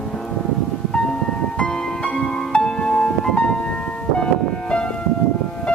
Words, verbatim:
(no speech)